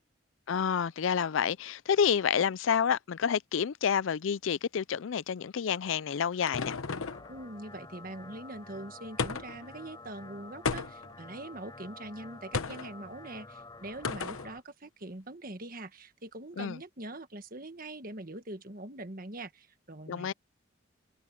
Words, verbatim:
Ờ, thì ra là vậy. Thế thì vậy làm sao đó mình có thể kiểm tra và duy trì cái tiêu chuẩn này cho những cái gian hàng này lâu dài nè? Ừm, như vậy thì ban quản lý nên thường xuyên kiểm tra mấy cái giấy tờ nguồn gốc á, và lấy mẫu kiểm tra nhanh tại các gian hàng mẫu nè. Nếu như mà lúc đó có phát hiện vấn đề đi hà, thì cũng cần Ừm, nhắc nhở hoặc là xử lý ngay để mà giữ tiêu chuẩn ổn định bạn nha. Rồi đồng ngoài ý.